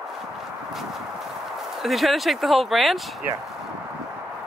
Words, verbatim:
Is he trying to shake the whole branch? Yeah.